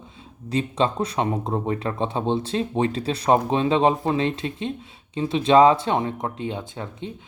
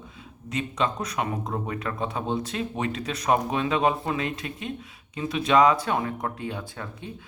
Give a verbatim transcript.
দীপ কাকু সমগ্র বইটার কথা বলছি। বইটিতে সব গোয়েন্দা গল্প নেই ঠিকই, কিন্তু যা আছে অনেক কটি আছে আর কি।